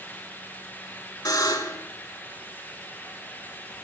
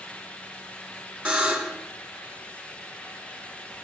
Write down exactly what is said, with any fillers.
(no speech)